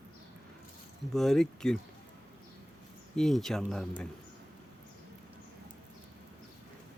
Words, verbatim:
Mübarek gün. İyi canlarım benim.